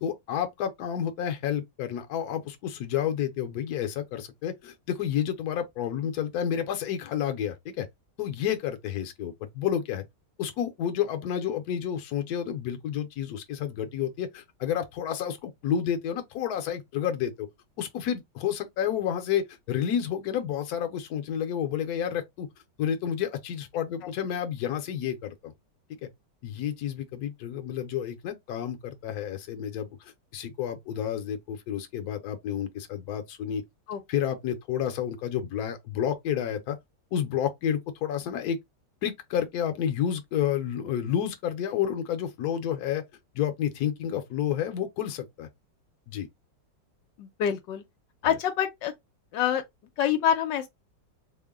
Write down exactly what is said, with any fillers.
तो आपका काम होता है हेल्प करना और आप उसको सुझाव देते हो, भई ये ऐसा कर सकते हैं। देखो ये जो तुम्हारा प्रॉब्लम चलता है मेरे पास एक हल आ गया, ठीक है? तो ये करते हैं इसके ऊपर, बोलो क्या है? उसको वो जो अपना जो अपनी जो सोचे होते हो बिल्कुल जो चीज़ उसके साथ घटी होती है, अगर आप थोड़ा-सा उसको क्लू देते हो ना, थोड़ा-सा एक ट्रिगर देते हो, उसको फिर हो सकता है वो वहाँ से रिलीज़ होके ना बहुत सारा कुछ सोचने लगे, वो बोलेगा यार रख तू, तूने तो मुझे अच्छी स्पॉट पे पूछा, मैं अब यहाँ से ये करता हूँ, ठीक है? ये चीज़ भी कभी ट्रिगर मतलब जो एक ना काम करता है ऐसे में जब किसी को आप उदास देखो, फिर उसके बाद आपने उनके साथ बात सुनी, फिर ओके। आपने थोड़ा-सा उनका जो ब्लैक ब्लॉकेड आया था, उस ब्लॉकेड को थोड़ा-सा ना एक ट्रिक करके आपने यूज़ अ, लू लूज़ कर दिया और उनका जो फ्लो जो है, जो अपनी थिंकिंग का फ्लो है, वो खुल सकता है। जी, बिल्कुल। जी। अच्छा बट अ, कई बार हम ऐस